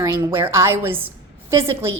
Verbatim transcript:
where I was physically